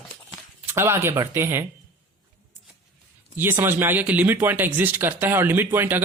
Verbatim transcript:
अब आगे बढ़ते हैं। ये समझ में आ गया कि लिमिट पॉइंट एग्जिस्ट करता है, और लिमिट पॉइंट अगर